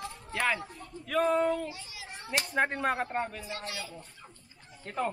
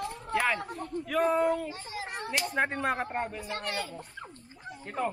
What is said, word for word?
Yan. Yung next natin mga ka-travel na kaya ko. Ito.